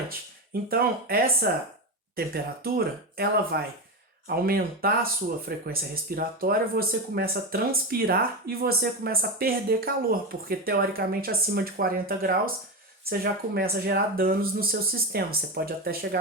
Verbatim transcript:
Então, essa temperatura, ela vai aumentar a sua frequência respiratória, você começa a transpirar e você começa a perder calor, porque teoricamente acima de quarenta graus você já começa a gerar danos no seu sistema, você pode até chegar